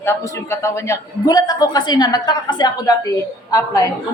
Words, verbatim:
Tapos yung katawan niya, gulat ako kasi nga, nagtaka kasi ako dati, upline.